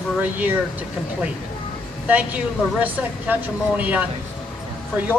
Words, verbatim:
for a year to complete. Thank you, Larissa Catramonia, for your